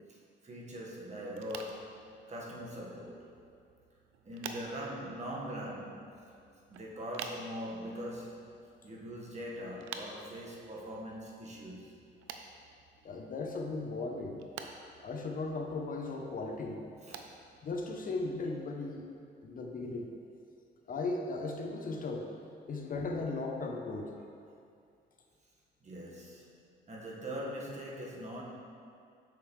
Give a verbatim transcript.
features like customer support. In the run, long run, they cost more because you lose data or face performance issues. Uh, that's a good warning. I should not compromise on quality just to save little money in the beginning. I, a stable system is better than long-term growth. Yes. And the third mistake is not